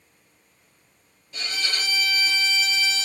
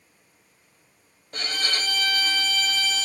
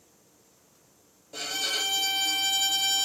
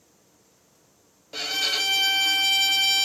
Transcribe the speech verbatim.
(no speech)